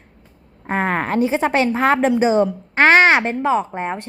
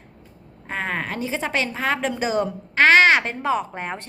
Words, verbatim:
อ่าอันนี้ก็จะเป็นภาพเดิมๆอ่าเบนบอกแล้ว